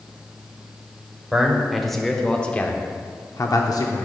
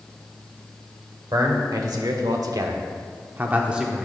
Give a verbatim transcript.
Vern, I disagree with you altogether. How about the Superman?